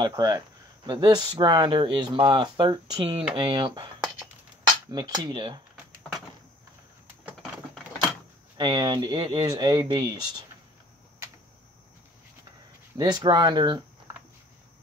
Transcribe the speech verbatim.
a crack. But this grinder is my thirteen amp Makita, and it is a beast. This grinder